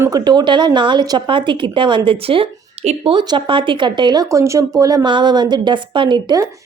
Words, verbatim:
நமக்கு டோட்டலாக நாலு சப்பாத்தி கிட்ட வந்துச்சு. இப்போது சப்பாத்தி கட்டையில் கொஞ்சம் போல் மாவை வந்து டஸ்ட் பண்ணிவிட்டு